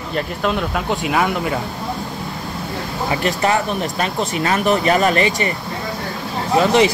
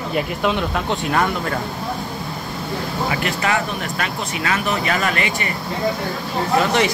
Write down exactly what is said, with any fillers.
Y aquí está donde lo están cocinando, mira. Aquí está donde están cocinando ya la leche. Yo ando